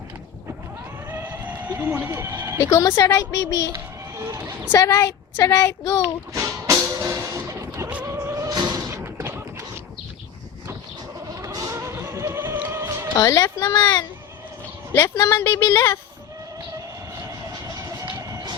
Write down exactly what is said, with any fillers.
Liko mo, liko. Liko mo sa right, baby. Sa right, sa right, go. Oh, left naman. Left naman, baby, left.